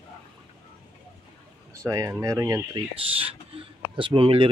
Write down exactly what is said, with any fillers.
So ayan, meron yan treats. Tapos bumili